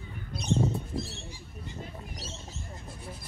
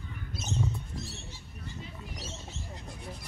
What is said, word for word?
(no speech)